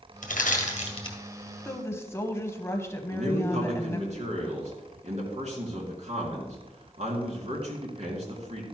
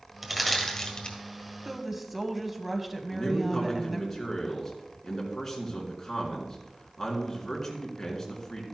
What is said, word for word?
So the soldiers rushed at Newly Mariana coming to and the materials in the persons of the commons, on whose virtue depends the freedom